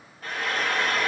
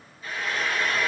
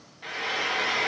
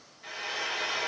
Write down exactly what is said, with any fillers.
(no speech)